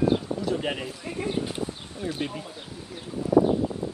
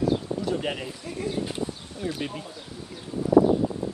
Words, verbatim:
Who's your daddy? Come here, baby.